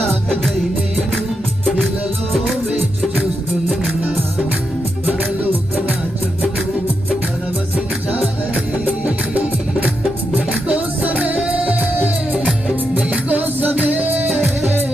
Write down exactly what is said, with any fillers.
రాకకై నేను ఇళ్ళలో వేచి చూస్తున్నా పరలోక రాజ్యంలో పరవశించాలని నీకోసమే నీకోసమే